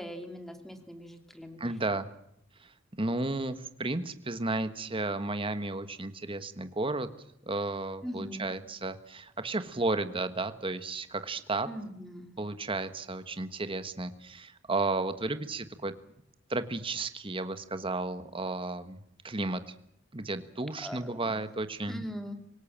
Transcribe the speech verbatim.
именно с местными жителями? Да. Ну, в принципе, знаете, Майами очень интересный город, э, Мгм. получается. Вообще Флорида, да, то есть как штат, Мгм. получается, очень интересный. А, вот вы любите такой тропический, я бы сказал, ам, климат, где душно А, бывает очень? м.